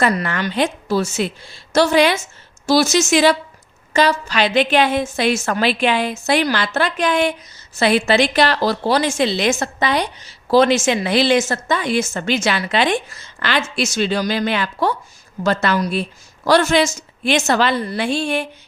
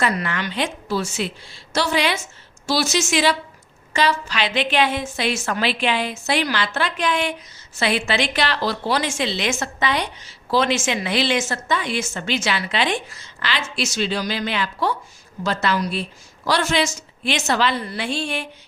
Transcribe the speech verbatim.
उसका नाम है तुलसी। तो फ्रेंड्स, तुलसी सिरप का फ़ायदे क्या है, सही समय क्या है, सही मात्रा क्या है, सही तरीका और कौन इसे ले सकता है, कौन इसे नहीं ले सकता, ये सभी जानकारी आज इस वीडियो में मैं आपको बताऊंगी। और फ्रेंड्स, ये सवाल नहीं है